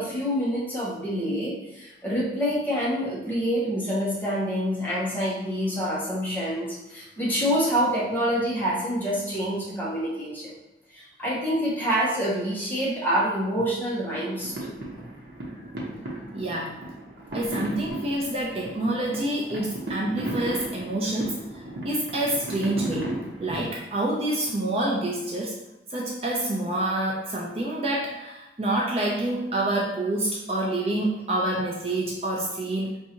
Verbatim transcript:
A few minutes of delay, reply can create misunderstandings, anxieties, or assumptions, which shows how technology hasn't just changed communication. I think it has uh, reshaped our emotional rhymes too. Yeah, I something feels that technology it amplifies emotions is a strange way. Like how these small gestures, such as small something that not liking our post or leaving our message or scene